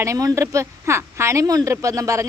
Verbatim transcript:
Honeymoon trip. ആ honeymoon trip എന്നും പറഞ്ഞ്